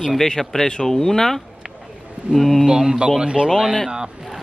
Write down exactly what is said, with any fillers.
invece ha preso una un bomba bombolone